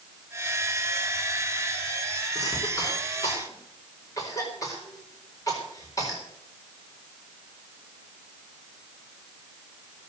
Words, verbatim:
(no speech)